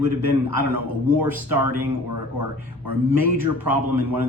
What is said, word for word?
would have been, I don't know, a war starting or, or, or a major problem in one of